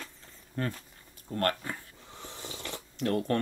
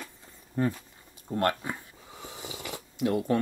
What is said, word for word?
うん、うまい。でもこの